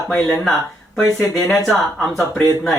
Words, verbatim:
महिलांना पैसे देण्याचा आमचा प्रयत्न आहे।